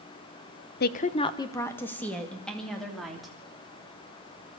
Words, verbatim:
They could not be brought to see it in any other light.